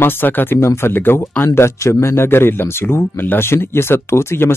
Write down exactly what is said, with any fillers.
ማሳካት የምንፈልገው አንዳችም ነገር የለም ሲሉ ምላሽን የሰጡት